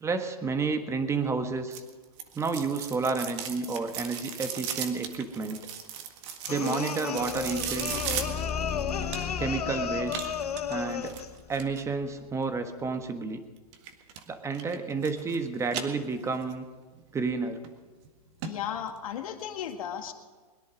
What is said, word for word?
Plus, many printing houses now use solar energy or energy efficient equipment. They monitor water usage, chemical waste, and emissions more responsibly. The entire industry is gradually become greener. Yeah, another thing is the